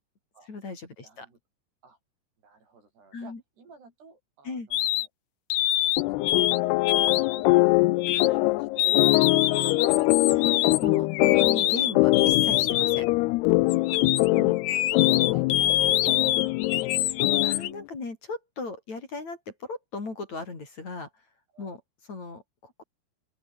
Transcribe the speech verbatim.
それは大丈夫でした。なるほど。あ、なるほどなるほど。じゃあ、はい。今だと、あの、ええ。なんていうんですか、その、ゲーム自体はもうしないっていう感じなんですか？ゲームは一切してません。最近はどういう風にゲームしてます？ああ、なんかね、ちょっとやりたいなってポロっと思うことはあるんですが、はい。もうその、ここ